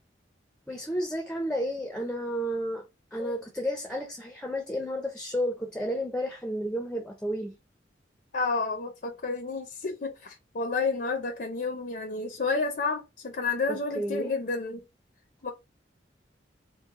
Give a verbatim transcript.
ميسون، ازيك عاملة ايه؟ انا انا كنت جاي اسألك، صحيح عملتي ايه النهاردة في الشغل؟ كنت قايلة لي امبارح ان اليوم هيبقى طويل. اه، ما تفكرنيش. والله النهارده كان يوم يعني شويه صعب عشان كان عندنا شغل كتير اوكي. جدا.